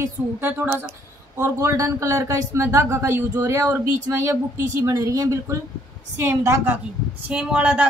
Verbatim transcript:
suit है थोड़ा सा, और गोल्डन कलर का इसमें धागा का यूज हो रहा है, और बीच में ये बुट्टी सी बन रही है बिल्कुल सेम धागा की, सेम वाला धागा